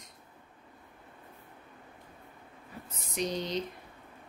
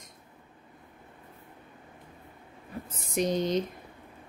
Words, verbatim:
Let's see.